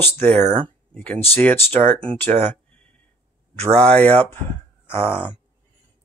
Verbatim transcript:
there. You can see it starting to dry up. Uh,